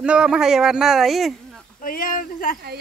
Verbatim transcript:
No vamos a llevar nada ahí. No. Oye,